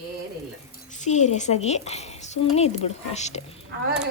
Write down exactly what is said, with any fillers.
ಏನಿಲ್ಲ, ಸೀರಿಯಸ್ ಆಗಿ ಸುಮ್ಮನೆ ಇದ್ಬಿಡು ಅಷ್ಟೇ.